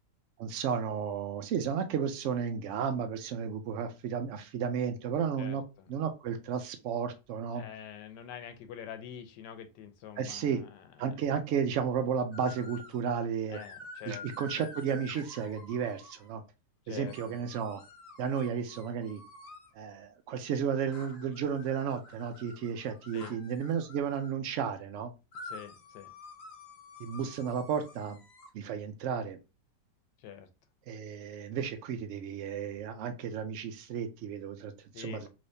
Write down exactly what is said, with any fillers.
Non sono sì, sono anche persone in gamba, persone cu cui fai affida affidamento, però non ho Certo. non ho quel trasporto, no? Ehm, non hai neanche quelle radici, no, che ti Eh sì, insomma anche anche diciamo proprio la base culturale, eh, il il certo. concetto di amicizia che è diverso, no? Per esempio, che Certo. ne so, da noi adesso magari, ehm, qualsiasi ora del del giorno o della notte, no, ti ti cioè ti Sì. ti nemmeno si devono annunciare, no? Sì, sì. Ti bussano alla porta, li fai entrare. Certo. Ehm, invece qui ti devi ehm, a anche tra amici stretti vedo tra t insomma Sì.